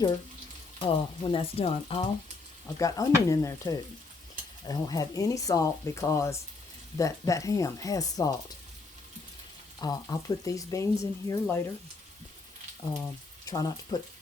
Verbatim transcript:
after, uh, when that's done, I'll, I've got onion in there too. I don't have any salt because that, that ham has salt. Uh, I'll put these beans in here later. Uh, try not to put